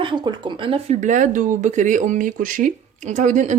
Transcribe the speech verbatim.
راح نقول لكم انا في البلاد وبكري امي كلشي متعودين